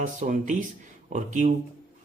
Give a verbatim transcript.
सौ उनतीस और क्यू